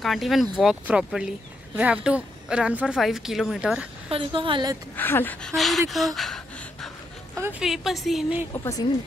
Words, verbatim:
Can't even walk properly. We have to run for five kilometer. और देखो हालत हालत हालत देखो अबे फे पसीने ओ पसीने